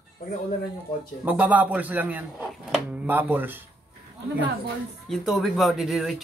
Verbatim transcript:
Pag naulanan yung kotse. Magbabapols lang yan. Hmm. Bapols. Ano ba, balls? Yung tubig ba, didiretso.